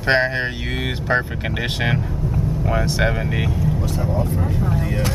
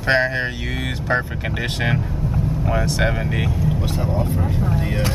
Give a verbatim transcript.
Fair and Hair used, perfect condition, one seventy. What's that offer? The, uh